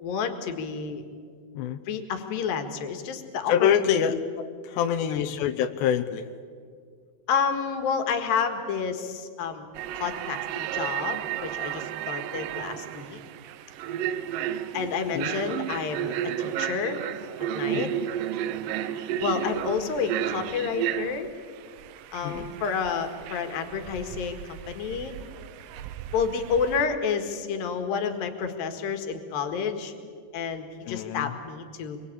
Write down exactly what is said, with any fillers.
want to be Mm. free a freelancer. It's just the So currently, uh, opportunity of how many is money. your job currently? Um, well, I have this um podcasting job which I just started last week. And I mentioned I'm a teacher at night. Well, I'm also a copywriter um, for a for an advertising company. Well, the owner is, you know, one of my professors in college, and he just tapped Mm. me to